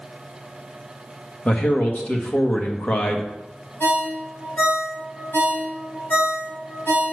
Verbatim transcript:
A herald stood forward and cried,